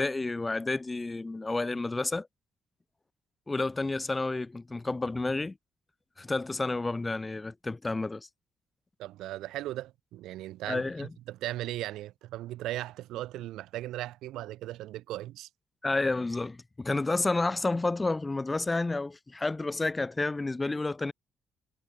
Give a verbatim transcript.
ابتدائي واعدادي من اوائل المدرسه. ولو تانية ثانوي كنت مكبر دماغي. في تالتة ثانوي برضه يعني رتبت على المدرسه. طب ده ده حلو ده، يعني انت عارف أي- انت بتعمل ايه، يعني انت فاهم، جيت ريحت في الوقت اللي محتاج نريح فيه وبعد كده شدك كويس. ايوه بالظبط. وكانت اصلا احسن فتره في المدرسه يعني او في الحياه الدراسيه كانت هي بالنسبه لي اولى وتانية.